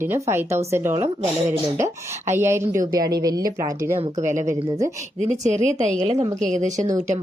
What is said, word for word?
ിന് five തൗസൻഡോളം വില വരുന്നുണ്ട്. അയ്യായിരം രൂപയാണ് ഈ വലിയ പ്ലാന്റിന് നമുക്ക് വില വരുന്നത്. ഇതിന് ചെറിയ തൈകൾ നമുക്ക് ഏകദേശം നൂറ്റമ്പത്